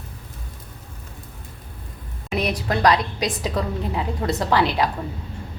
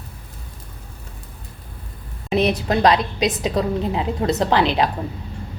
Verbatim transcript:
आणि याची पण बारीक पेस्ट करून घेणार आहे थोडंसं पाणी टाकून.